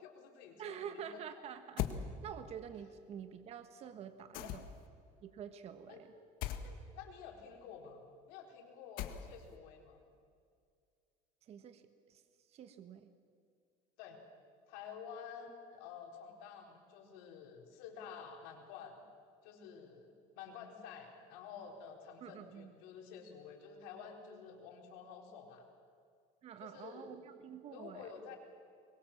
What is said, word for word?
又不是自己做。那我觉得你你比较适合打那种皮克球哎、欸。那你有听过吗？你有听过谢淑薇吗？谁是谢谢淑薇？对，台湾呃闯荡就是四大满贯，就是满贯赛，然后的常胜军就是谢淑薇，就是台湾就是网球好手嘛。嗯嗯，就是、哦，我没有听过哎。如果有在